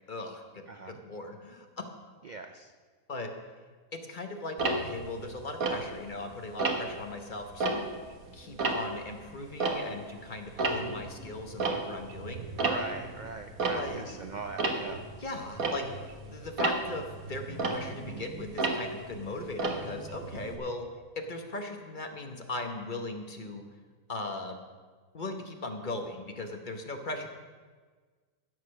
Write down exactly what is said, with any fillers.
ugh, good Uh-huh. good lord. Yes. But it's kind of like, okay, well, there's a lot of pressure, you know, I'm putting a lot of pressure on myself to keep on improving and to kind of hone my skills in whatever I'm doing. Right, right. But Practice and all that, yeah. yeah, like, the the fact of there being pressure to begin with is kind of a good motivator because, okay, well, if there's pressure, then that means I'm willing to, uh willing to keep on going because if there's no pressure